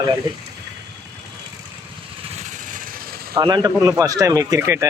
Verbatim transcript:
అనంతపూర్లో first time ఈ cricket